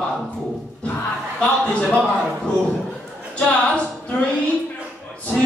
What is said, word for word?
많고 떡 드셔봐 많고 just three